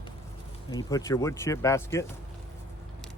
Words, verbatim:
And you put your wood chip basket